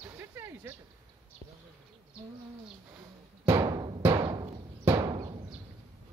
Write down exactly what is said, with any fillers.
Cześć, cześć.